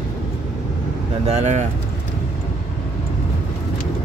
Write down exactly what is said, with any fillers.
Tanda lang na.